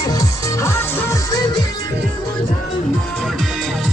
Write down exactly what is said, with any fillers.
(no speech)